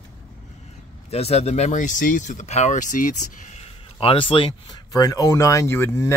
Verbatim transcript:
It does have the memory seats with the power seats. Honestly, for an oh nine, you would never